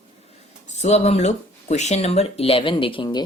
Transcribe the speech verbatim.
सो so, अब हम लोग क्वेश्चन नंबर इलेवन देखेंगे।